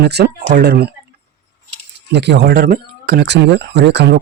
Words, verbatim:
connection holder में देखिए, holder में कनेक्शन गया और एक हम लोग